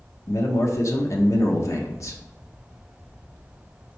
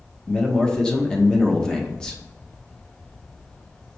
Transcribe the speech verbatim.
Metamorphism and mineral veins.